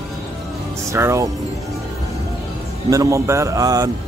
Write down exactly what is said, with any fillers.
Start out minimum bet on